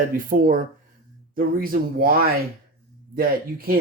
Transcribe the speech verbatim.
Before, the reason why that you can't